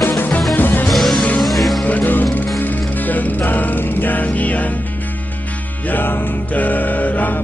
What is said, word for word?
tentang nyanyian yang terang.